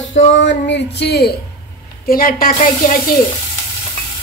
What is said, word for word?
लसूण मिरची त्याला टाकायची अशी